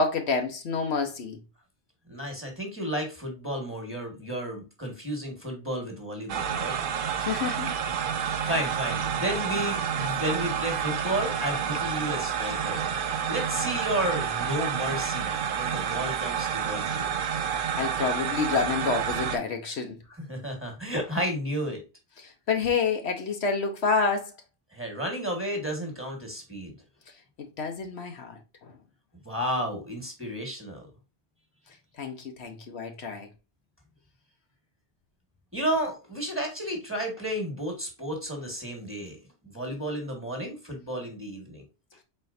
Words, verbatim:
attempts, no mercy. Nice. I think you like football more. You're you're confusing football with volleyball. Fine, fine. Then we when we play football, I'm putting you as striker. Let's see your no mercy when the ball comes I'll probably run in the opposite direction. towards you. I knew it. But hey, at least I'll look fast. Hey, running away doesn't count as speed. It does in my heart. Wow, inspirational. Thank you, thank you. I try. You know, we should actually try playing both sports on the same day. Volleyball in the morning, football in the evening.